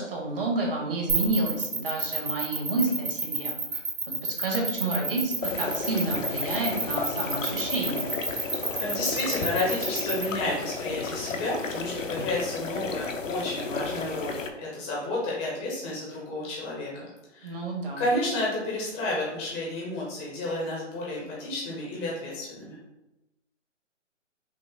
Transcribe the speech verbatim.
что многое во мне изменилось, даже мои мысли о себе. Вот подскажи, почему родительство так сильно влияет на самоощущение? Да, действительно, родительство меняет восприятие себя, потому что появляется новая, очень важная роль. Это забота и ответственность за другого человека. Ну да. Конечно, это перестраивает мышление и эмоции, делая нас более эмпатичными или ответственными.